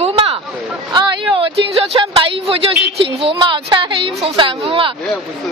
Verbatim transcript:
福帽啊，因为我听说穿白衣服就是挺福帽，穿黑衣服反福帽。